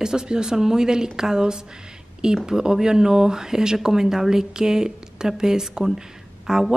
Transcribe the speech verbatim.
Estos pisos son muy delicados y pues, obvio no es recomendable que trapees con agua.